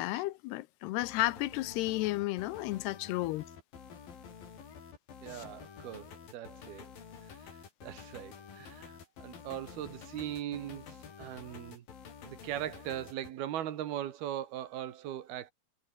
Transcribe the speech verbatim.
that, but was happy to see him, you know, in such roles. Yeah, of course, that's it. That's right. And also the scenes and the characters, like Brahmanandam also uh, also act